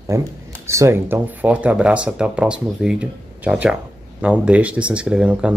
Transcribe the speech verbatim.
né? Isso aí, então forte abraço, até o próximo vídeo. Tchau, tchau. Não deixe de se inscrever no canal.